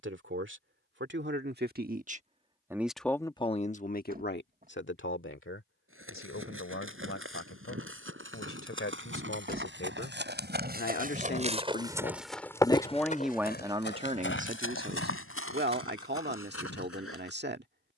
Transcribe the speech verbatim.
of course, for two hundred fifty each, and these twelve Napoleons will make it right, said the tall banker, as he opened a large black pocketbook, from which he took out two small bits of paper, and I understand it is pretty full. The next morning he went, and on returning, said to his host, "Well, I called on Mister Tilden, and I said,